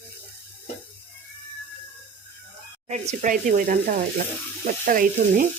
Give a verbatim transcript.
Friends ఇప్పుడైతే ఇదంతా ఇట్లా మెత్తగా అవుతుంది.